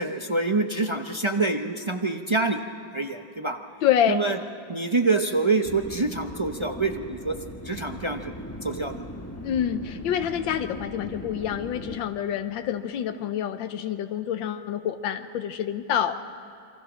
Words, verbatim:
说，因为职场是相对于相对于家里而言，对吧？对。那么你这个所谓说职场奏效，为什么你说职场这样是奏效的？嗯，因为他跟家里的环境完全不一样。因为职场的人，他可能不是你的朋友，他只是你的工作上的伙伴，或者是领导，